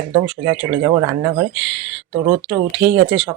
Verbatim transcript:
একদম সোজা চলে যাব রান্নাঘরে। তো রোদটা উঠেই গেছে সকাল